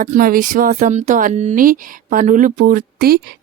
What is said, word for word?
ఆత్మవిశ్వాసంతో అన్ని పనులు పూర్తి